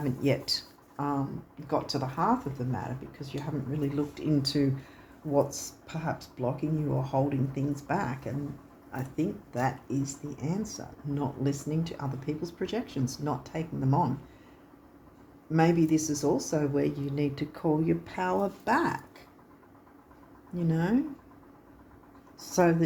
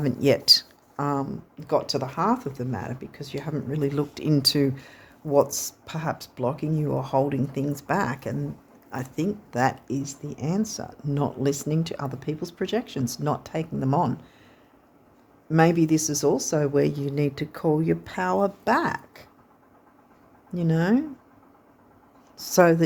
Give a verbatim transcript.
haven't yet um, got to the heart of the matter because you haven't really looked into what's perhaps blocking you or holding things back. And I think that is the answer. Not listening to other people's projections, not taking them on. Maybe this is also where you need to call your power back, you know, so that